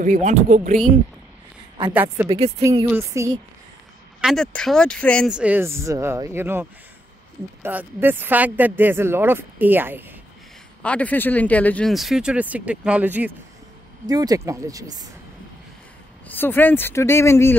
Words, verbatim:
We want to go green, and that's the biggest thing you will see. And the third, friends, is, uh, you know, uh, this fact that there's a lot of A I, artificial intelligence, futuristic technologies, new technologies. So friends, today when we